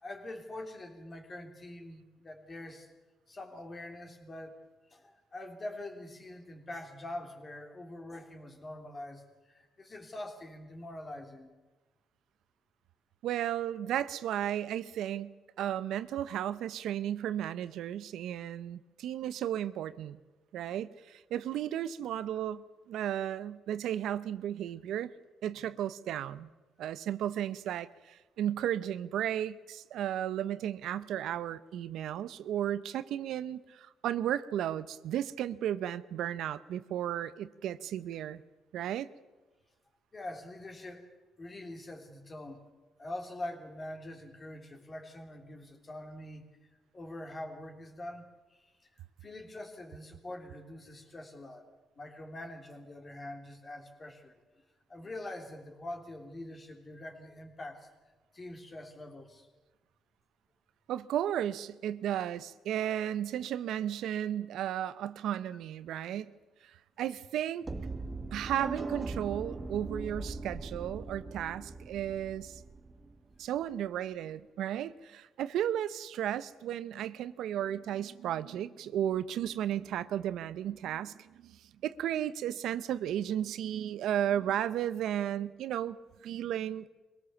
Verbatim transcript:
I've been fortunate in my current team that there's some awareness, but I've definitely seen it in past jobs where overworking was normalized. It's exhausting and demoralizing. Well, that's why I think uh, mental health as training for managers and team is so important, right? If leaders model, uh, let's say, healthy behavior, it trickles down. Uh, simple things like encouraging breaks, uh, limiting after hour emails, or checking in on workloads. This can prevent burnout before it gets severe, right? Yes, leadership really sets the tone. I also like when managers encourage reflection and gives autonomy over how work is done. Feeling trusted and supported reduces stress a lot. Micromanage, on the other hand, just adds pressure. I've realized that the quality of leadership directly impacts team stress levels. Of course, it does. And since you mentioned uh, autonomy, right? I think having control over your schedule or task is so underrated, right? I feel less stressed when I can prioritize projects or choose when I tackle demanding tasks. It creates a sense of agency uh, rather than, you know, feeling